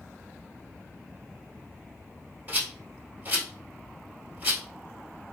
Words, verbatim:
(no speech)